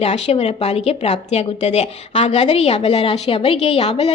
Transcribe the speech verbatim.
ರಾಶಿಯವರ ಪಾಲಿಗೆ ಪ್ರಾಪ್ತಿಯಾಗುತ್ತದೆ. ಹಾಗಾದರೆ ಯಾವೆಲ್ಲ ರಾಶಿಯವರಿಗೆ ಯಾವೆಲ್ಲ